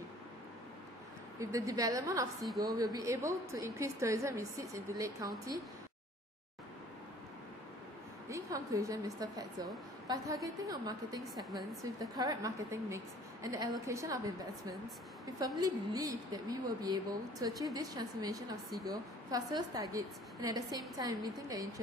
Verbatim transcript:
With the development of Seagull, we'll be able to increase tourism receipts into Lake County. In conclusion, Mister Petzold, by targeting our marketing segments with the correct marketing mix and the allocation of investments, we firmly believe that we will be able to achieve this transformation of Seagull for our sales targets and at the same time meeting the interest